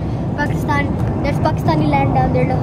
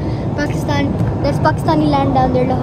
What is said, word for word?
Pakistan, there's Pakistani land down there.